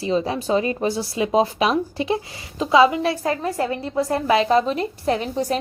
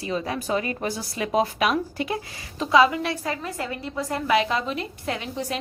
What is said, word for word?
होता है। I am sorry, it was a slip of tongue. ठीक है, तो कार्बन डाइऑक्साइड में seventy percent bicarbonate, seven percent